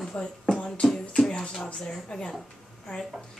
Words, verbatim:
and put one, two, three half slabs there again. Alright?